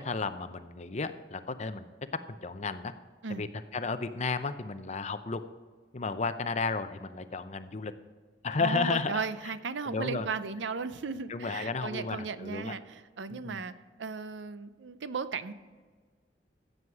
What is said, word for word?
sai lầm mà mình nghĩ á là có thể là mình cái cách mình chọn ngành á, tại Ừm. vì thật ra là ở Việt Nam á thì mình là học luật, nhưng mà qua Canada rồi thì mình lại chọn ngành du lịch. Ồ, trời ơi, hai cái đó hông có Đúng liên rồi. quan gì đến nhau luôn. Đúng rồi, hai cái đó Công hông liên nhận, quan công thật nhận sự luôn á. nha. Ờ, nhưng Ừm. mà, ờ, ưm, cái bối cảnh